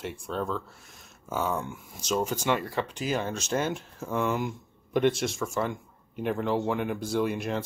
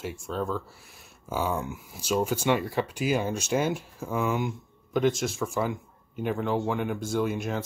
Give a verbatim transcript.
take forever. Um, so if it's not your cup of tea, I understand. Um, but it's just for fun. You never know, one in a bazillion chance.